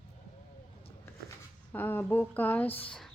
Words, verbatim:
uh, bukas